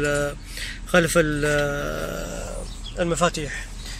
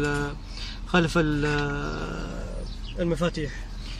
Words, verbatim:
خلف المفاتيح.